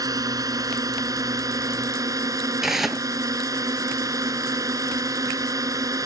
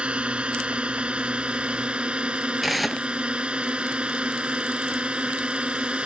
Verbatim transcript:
(no speech)